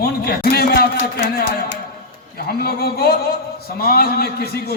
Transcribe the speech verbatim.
phone कहने में आपसे कहने आया कि हम लोगों को समाज में किसी को